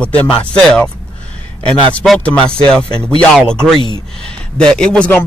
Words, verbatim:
within myself, and I spoke to myself, and we all agreed that it was going to